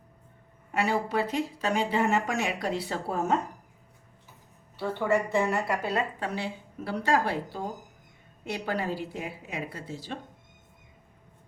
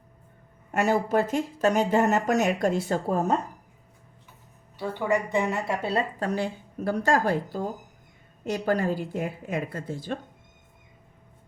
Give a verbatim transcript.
અને ઉપરથી તમે ધાણા પણ એડ કરી શકો આમાં. તો થોડાક ધાણા કાપેલા તમને ગમતા હોય તો એ પણ આવી રીતે એડ કરી દેજો.